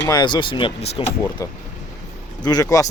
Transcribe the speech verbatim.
Немає зовсім ніякого дискомфорту. Дуже класно.